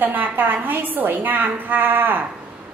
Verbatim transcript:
จินตนาการให้สวยงามค่ะ